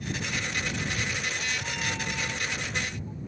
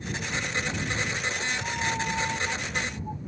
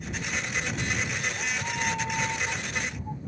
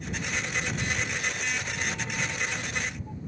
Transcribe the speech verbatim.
(no speech)